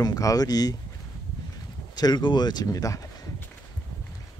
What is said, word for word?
좀 가을이 즐거워집니다.